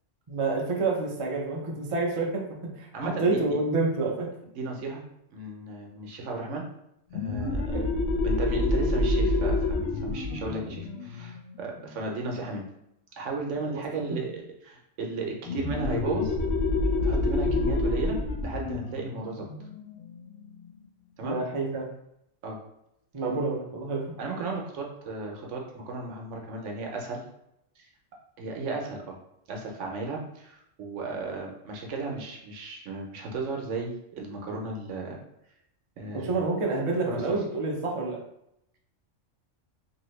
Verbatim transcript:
ما الفكرة في الاستعجال كمان، كنت مستعجل شوية. عامة دي حطيته دي وندمت بقى. دي نصيحة من من الشيف عبد الرحمن. آه، انت م- انت لسه مش شيف، ف- ف- فمش مش هقول لك يا شيف. آه، فدي نصيحة مني. حاول دايما الحاجة اللي, اللي الكتير منها هيبوظ، تحط منها كميات قليلة لحد ما تلاقي الموضوع ظبط. تمام. ده حقيقي فعلا. اه. مقبولة منك والله. انا ممكن اقول لك خطوات آه، خطوات المكرونة المحمرة كمان، لان هي اسهل. هي هي اسهل اه اسهل في عمايلها، ومشاكلها مش مش مش هتظهر زي المكرونة ال- طب شوف، أنا آه، ممكن أهبد لك المكرونة في الأول الصلصة. وتقول لي صح ولا لأ.